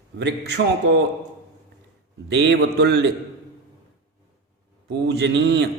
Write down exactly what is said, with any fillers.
वृक्षों को देवतुल्य पूजनीय